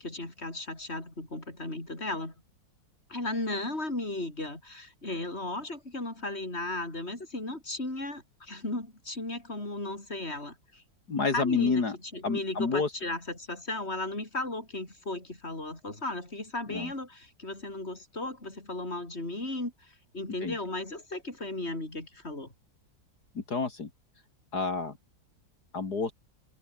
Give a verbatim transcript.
que eu tinha ficado chateada com o comportamento dela. Ela: "Não, amiga, é lógico que eu não falei nada", mas assim, não tinha não tinha como não ser ela. Mas A a menina menina, que ti a me a ligou para moça tirar satisfação, ela não me falou quem foi que falou, ela falou assim: "Olha, fiquei não, sabendo que você não gostou, que você falou mal de mim", entendeu? entendi. Mas eu sei que foi a minha amiga que falou. Então, assim, a a moça